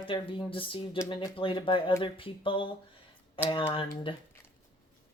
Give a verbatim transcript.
they're being deceived and manipulated by other people, and